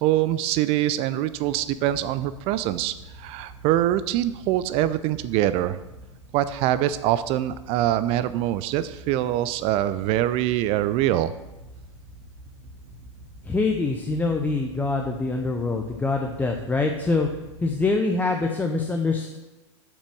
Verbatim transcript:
homes, cities, and rituals depends on her presence. Her routine holds everything together. Quiet habits often uh, matter most. That feels uh, very uh, real. Hades, you know, the god of the underworld, the god of death, right? So his daily habits are misunderstood